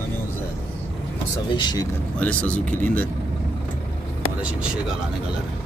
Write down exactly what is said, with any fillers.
Meu Zé, nossa vez chega. Olha essa azul que linda. Agora a gente chega lá, né, galera?